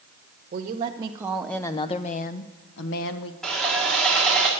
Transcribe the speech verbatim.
Will you let me call in another man? A man we